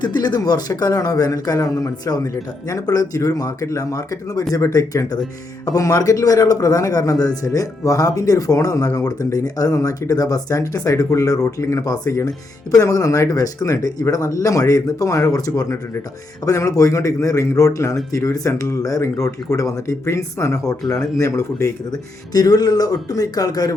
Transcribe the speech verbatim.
സത്യത്തിൽ ഇത് വർഷക്കാലമാണോ വേനൽക്കാലമാണോ എന്ന് മനസ്സിലാവുന്നില്ല കേട്ടോ. ഞാനിപ്പോൾ ഉള്ളത് തിരൂർ മാർക്കറ്റിലാണ്. മാർക്കറ്റിൽ നിന്ന് പരിചയപ്പെട്ടൊക്കെയാണ്ടത്. അപ്പം മാർക്കറ്റിൽ വരാനുള്ള പ്രധാന കാരണം എന്താണെന്ന് വെച്ചാൽ വഹാബിൻ്റെ ഒരു ഫോൺ നന്നാക്കാൻ കൊടുത്തിട്ടുണ്ടെങ്കിൽ അത് നന്നാക്കിയിട്ട് ഇതാ ബസ് സ്റ്റാൻഡിൻ്റെ സൈഡിൽ കൂടിയുള്ള റോട്ടിൽ ഇങ്ങനെ പാസ് ചെയ്യാണ്. ഇപ്പോൾ നമുക്ക് നന്നായിട്ട് വിശക്കുന്നുണ്ട്. ഇവിടെ നല്ല മഴയായിരുന്നു. ഇപ്പോൾ മഴ കുറച്ച് കുറഞ്ഞിട്ടുണ്ട് കേട്ടോ. അപ്പോൾ നമ്മൾ പോയിക്കൊണ്ടിരിക്കുന്നത് റിംഗ് റോട്ടിലാണ്. തിരൂർ സെൻട്രലിലുള്ള റിംഗ് റോട്ടിൽ കൂടെ വന്നിട്ട് ഈ പ്രിൻസ് എന്ന് പറഞ്ഞ ഹോട്ടലിലാണ് ഇന്ന് നമ്മൾ ഫുഡ് കഴിക്കുന്നത്. തിരൂരിലുള്ള ഒട്ടുമിക്ക ആൾക്കാർ